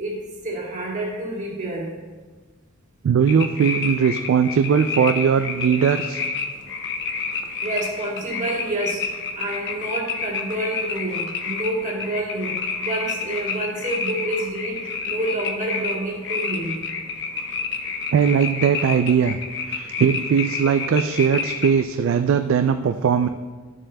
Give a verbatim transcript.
it's harder to repair. Do you feel responsible for your readers? Responsible, yes. I am not control, no, no control, no. Once, uh, once a book is read, no longer belonging to me. I like that idea. It feels like a shared space rather than a performance.